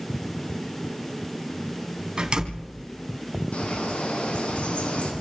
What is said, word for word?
(no speech)